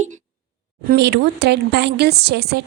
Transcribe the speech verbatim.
మీరు thread bangles చేసే